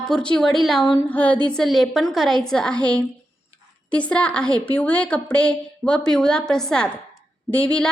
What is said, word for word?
कापूरची वडी लावून हळदीचं लेपन करायचं आहे. तिसरा आहे पिवळे कपडे व पिवळा प्रसाद. देवीला